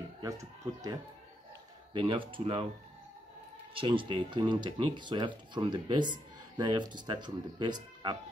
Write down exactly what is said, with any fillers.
You have to put there. Then you have to now change the cleaning technique. So you have to, from the base, now you have to start from the base up